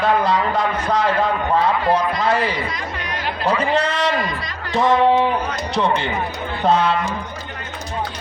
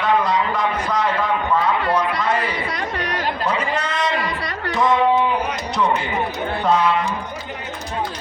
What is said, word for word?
ด้านหลังด้านซ้ายด้านขวาปลอดภัยขอทีมงานจงโชคดีสาม